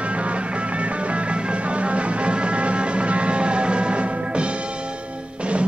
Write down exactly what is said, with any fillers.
(no speech)